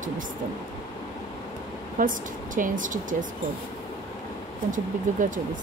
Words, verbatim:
చూపిస్తాను. First chain stitch చేసుకోవాలి, కొంచెం బిగ్గుగా చూపిస్తాను.